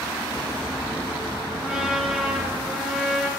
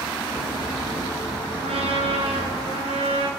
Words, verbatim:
(no speech)